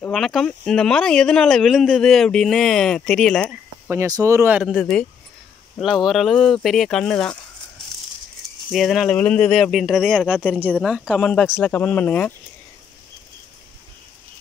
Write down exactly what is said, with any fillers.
வணக்கம். இந்த மரம் எதனால் விழுந்தது அப்படின்னு தெரியல. கொஞ்சம் சோர்வாக இருந்தது. நல்லா ஓரளவு பெரிய கன்று தான். இது எதனால் விழுந்தது அப்படின்றதே யாருக்காவது தெரிஞ்சதுன்னா கமெண்ட் பாக்ஸில் கமெண்ட் பண்ணுங்கள்.